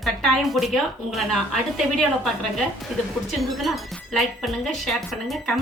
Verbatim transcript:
கட்டாயம் பிடிக்கும். உங்களை நான் அடுத்த வீடியோவில் பார்க்குறேங்க. இது பிடிச்சிருந்ததுன்னா லைக் பண்ணுங்கள், ஷேர் பண்ணுங்கள், கமெண்ட்